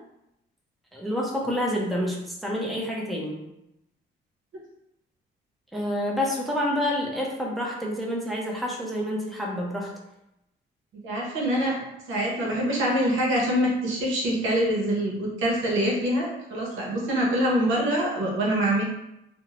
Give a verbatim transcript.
الوصفة كلها زبدة، مش بتستعملي أي حاجة تاني. آه بس. وطبعا بقى القرفة براحتك، زي ما انت عايزة، الحشو زي ما انت حابة براحتك. انت عارفة ان انا ساعات ما بحبش اعمل الحاجة عشان ما اكتشفش الكالوريز ال- والكارثة اللي هي فيها. خلاص لا بصي انا هاكلها من بره و- وانا ما عملت